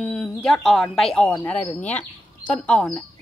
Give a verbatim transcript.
ยอดอ่อนใบอ่อนอะไรแบบเนี้ยต้นอ่อน